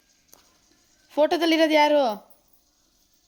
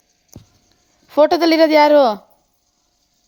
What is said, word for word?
ಫೋಟೋದಲ್ಲಿರೋದು ಯಾರು?